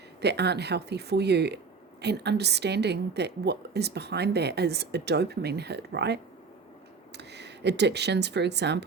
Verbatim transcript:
that aren't healthy for you, and understanding that what is behind that is a dopamine hit, right? Addictions, for example,